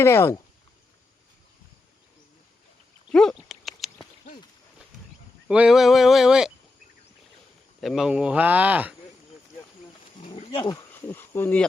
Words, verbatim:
na yun. Uy, uy, uy, uy, uy. Tayo manguha. Uh, uniyak